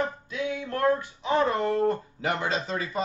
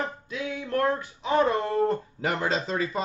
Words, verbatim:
Marks Auto, number to thirty-five.